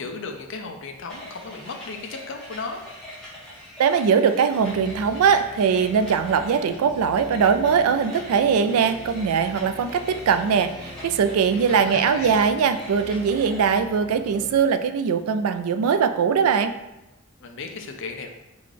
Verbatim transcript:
giữ được những cái hồn truyền thống, không có bị mất đi cái chất gốc của nó. Để mà giữ được cái hồn truyền thống á, thì nên chọn lọc giá trị cốt lõi và đổi mới ở hình thức thể hiện nè, công nghệ hoặc là phong cách tiếp cận nè. Cái sự kiện như là ngày áo dài nha, vừa trình diễn hiện đại vừa kể chuyện xưa là cái ví dụ cân bằng giữa mới và cũ đó bạn. Mình biết cái sự kiện này.